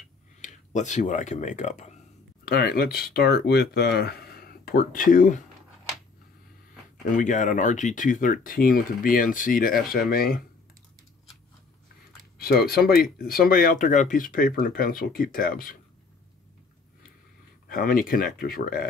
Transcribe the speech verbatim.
let's see what I can make up. All right, let's start with uh, port two. And we got an R G two thirteen with a V N C to S M A. So somebody somebody out there got a piece of paper and a pencil. Keep tabs. How many connectors we're adding.